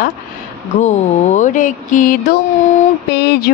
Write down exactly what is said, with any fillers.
घोड़े की दुम पे